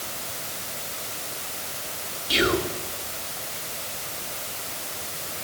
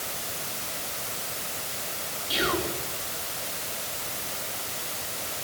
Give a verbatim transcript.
You